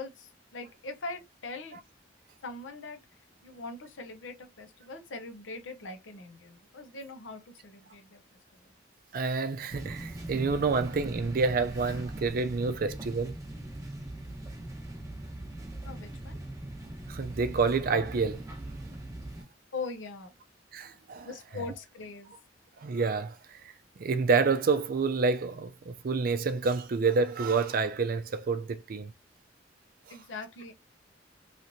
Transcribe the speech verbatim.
Like if I tell someone that you want to celebrate a festival, celebrate it like an Indian because they know how to celebrate their festival. And you know one thing, India have one created new festival. Oh, which one? They call it I P L. Oh yeah, the sports craze. Yeah, in that also full like a full nation come together to watch I P L and support the team. Exactly.